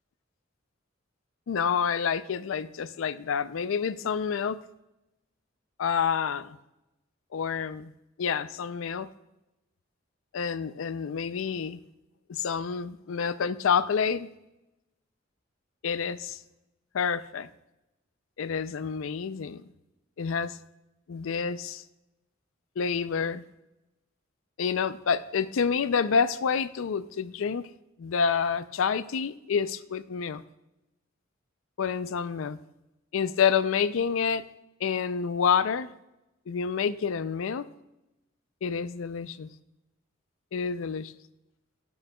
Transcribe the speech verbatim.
No, I like it like just like that. Maybe with some milk, uh, or yeah, some milk, and and maybe some milk and chocolate. It is perfect. It is amazing. It has this flavor, you know. But uh, to me, the best way to to drink the chai tea is with milk. Put in some milk instead of making it in water. If you make it in milk, it is delicious. It is delicious.